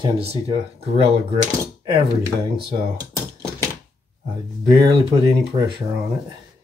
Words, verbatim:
tendency to Gorilla Grip everything, so I barely put any pressure on it.